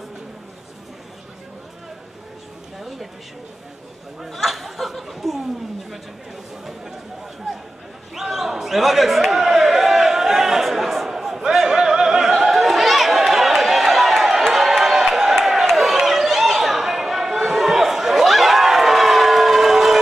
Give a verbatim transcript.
Bah oui, il a fait chaud. Boum. Ça va, Gaxi?